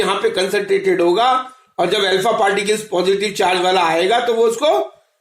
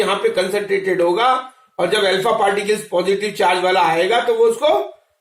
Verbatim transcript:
यहाँ पे कंसंट्रेटेड होगा और जब अल्फा पार्टिकल्स पॉजिटिव चार्ज वाला आएगा तो वो उसको